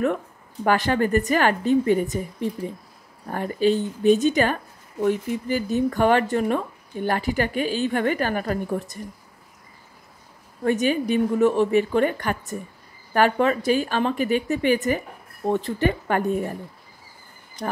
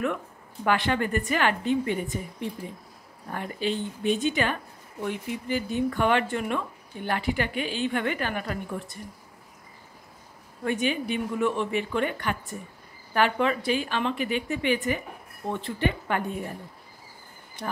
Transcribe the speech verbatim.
বাসা বেঁধেছে আর ডিম পেড়েছে পিঁপড়ে। আর এই বেজিটা ওই পিঁপড়ের ডিম খাওয়ার জন্য এই লাঠিটাকে এইভাবে টানাটানি করছে। ওই যে ডিমগুলো ও বের করে খাচ্ছে। তারপর যেই আমাকে দেখতে পেয়েছে ও ছুটে পালিয়ে গেল।